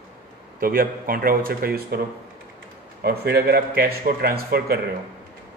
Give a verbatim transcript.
तो भी आप कॉन्ट्रा वाउचर का यूज़ करो। और फिर अगर आप कैश को ट्रांसफ़र कर रहे हो